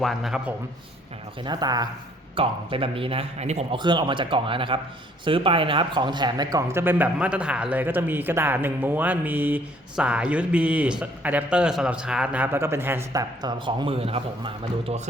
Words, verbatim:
วันนะครับผมอ่าโอเคหน้าตากล่องเป็นแบบนี้นะอันนี้ผมเอาเครื่องออกมาจากกล่องแล้วนะครับซื้อไปนะครับของแถมในกล่องจะเป็นแบบมาตรฐานเลยก็จะมีกระดาษหนึ่งม้วนมีสาย ยู เอส บี อะแดปเตอร์สำหรับชาร์จนะครับแล้วก็เป็นแฮนด์สแตปสำหรับของมือนะครับผมมามาดูตัวเครื่อง